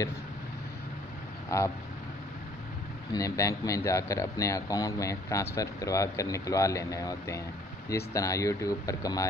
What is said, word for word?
आपने बैंक में जाकर अपने अकाउंट में ट्रांसफ़र करवा कर निकलवा लेने होते हैं। जिस तरह यूट्यूब पर कमाया